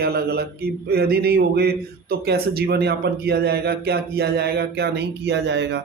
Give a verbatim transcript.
अलग अलग कि यदि नहीं होंगे तो कैसे जीवन यापन किया जाएगा, क्या किया जाएगा, क्या नहीं किया जाएगा।